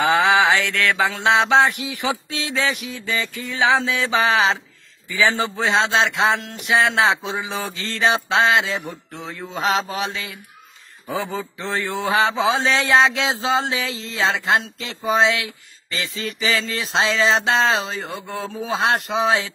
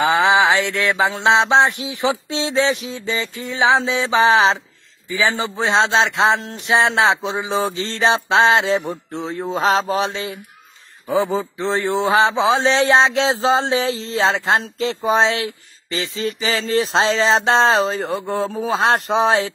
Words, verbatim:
আইরে বাংলাবাসী শক্তি বেশি দেখিলাম এবার, তিরানব্বই হাজার খান সেনা করলো গিরফতার। ভুট্টু ইউহা বলে, ও ভুট্টু ইউহা বলে আগে জলে ইয়ার খানকে কয়, পেশিতে নি সাইরা দাও ও গো মহাশয়,